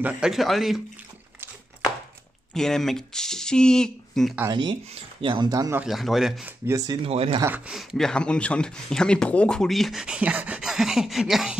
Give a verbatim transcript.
The actually Ali. Hier den McChicken Ali. Ja, und dann noch, ja Leute, wir sind heute, ja, wir haben uns schon, wir haben mit Brokkoli, ja, ja,